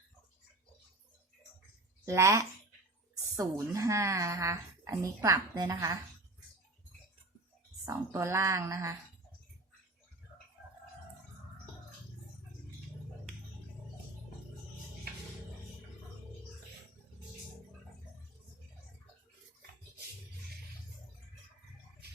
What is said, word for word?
และศูนย์ห้านะคะอันนี้กลับเลยนะคะสองตัวล่างนะคะ